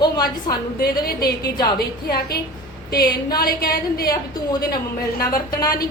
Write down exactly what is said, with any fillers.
ਉਹ ਮੱਝ ਸਾਨੂੰ ਦੇ ਦੇਵੇ, ਦੇ ਕੇ ਜਾਵੇ ਇੱਥੇ ਆ ਕੇ, ਤੇ ਨਾਲੇ ਕਹਿ ਦਿੰਦੇ ਆ ਵੀ ਤੂੰ ਉਹਦੇ ਨਾਲ ਮਿਲਣਾ ਵਰਤਣਾ ਨਹੀਂ।